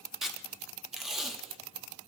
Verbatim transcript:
(no speech)